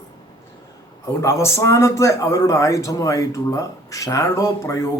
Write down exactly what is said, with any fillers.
അതുകൊണ്ട് അവസാനത്തെ അവരുടെ ആയുധമായിട്ടുള്ള ഷാഡോ പ്രയോഗം